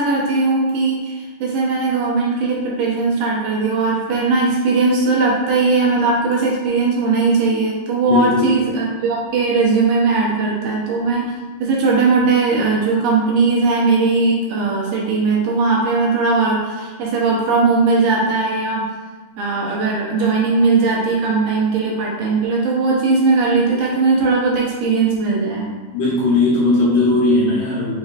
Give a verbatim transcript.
करती हूँ कि जैसे मैंने गवर्नमेंट के लिए प्रिपरेशन स्टार्ट कर दी और फिर ना एक्सपीरियंस तो लगता ही है, मतलब आपके पास एक्सपीरियंस होना ही चाहिए, तो वो और बिल्कुल। चीज़ जो आपके रिज्यूमे में ऐड करता है। तो मैं जैसे छोटे मोटे जो कंपनीज हैं मेरी सिटी में, तो वहाँ पे मैं थोड़ा वर्क ऐसे वर्क फ्रॉम होम मिल जाता है, या अ, अगर ज्वाइनिंग मिल जाती है कम टाइम के लिए, पार्ट टाइम के लिए, तो वो चीज़ मैं कर लेती हूँ ताकि मुझे थोड़ा बहुत एक्सपीरियंस मिल जाए। बिल्कुल, ये तो मतलब ज़रूरी है ना यार।